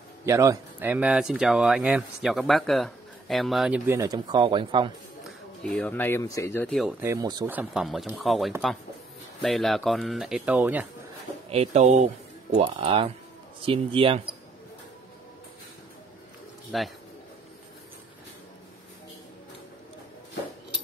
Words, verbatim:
Dạ rồi, em xin chào anh em, xin chào các bác, em nhân viên ở trong kho của anh Phong. Thì hôm nay em sẽ giới thiệu thêm một số sản phẩm ở trong kho của anh Phong. Đây là con Eto nhé, Eto của Xinjiang. Đây.